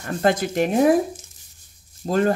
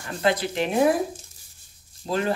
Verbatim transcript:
안 빠질 때는 뭘로